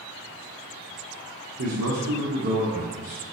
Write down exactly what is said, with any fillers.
His most beloved developments